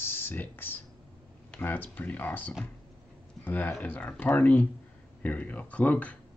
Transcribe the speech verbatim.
six. That's pretty awesome. That is our party. Here we go. Cloak.